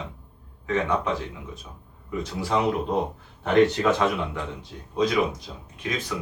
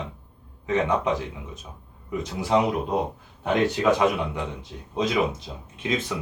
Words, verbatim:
혈관이 나빠져 있는 거죠. 그리고 증상으로도 다리에 지가 자주 난다든지 어지러움증, 기립성